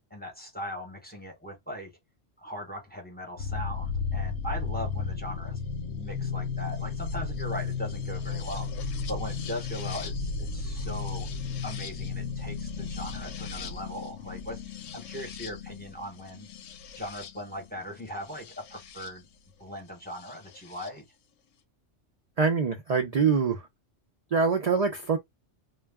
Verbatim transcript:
and that style, mixing it with like hard rock and heavy metal sound. And I love when the genres mix like that. Like sometimes, if you're right, it doesn't go very well, but when it does go well, it's it's so amazing, and it takes the genre to another level. Like, what's I'm curious to your opinion on when genres blend like that, or if you have like a preferred blend of genre that you like. I mean, I do. Yeah, I like I like folk